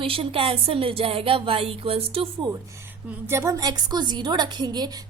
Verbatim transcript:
Equation का answer मिल जाएगा y equals to four. जब हम x को ज़ीरो रखेंगे